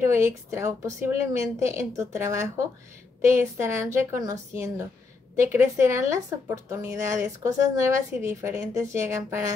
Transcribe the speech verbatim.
extra o posiblemente en tu trabajo te estarán reconociendo. Te crecerán las oportunidades, cosas nuevas y diferentes llegan para